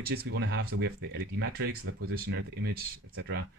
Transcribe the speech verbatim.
which is we want to have. So we have the L E D matrix, the positioner, the image, et cetera.